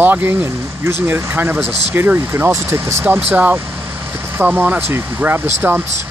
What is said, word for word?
logging and using it kind of as a skidder. You can also take the stumps out, put the thumb on it so you can grab the stumps.